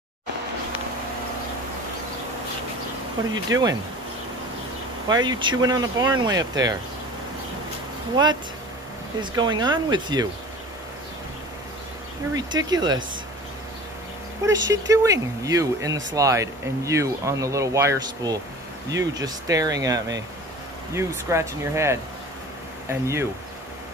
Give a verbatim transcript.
What are you doing? Why are you chewing on the barn way up there? What is going on with you? You're ridiculous. What is she doing? You in the slide and you on the little wire spool. You just staring at me. You scratching your head. And you.